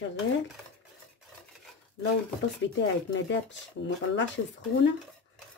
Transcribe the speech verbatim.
شغال. لو البطاطس بتاعك ما دابش وما طلعش سخونه